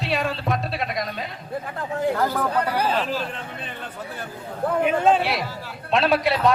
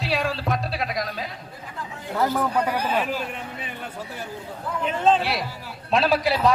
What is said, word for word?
யாரும் வந்து பட்டத்து கட்ட காணுமே மணமக்களை